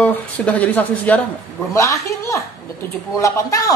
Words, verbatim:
Sudah jadi saksi sejarah nggak? Belum lahir lah, udah tujuh puluh delapan tahun.